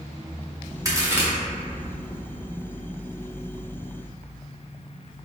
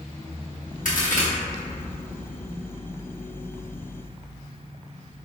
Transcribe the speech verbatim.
(no speech)